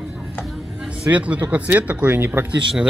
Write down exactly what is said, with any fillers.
Светлый только цвет такой непрактичный, да?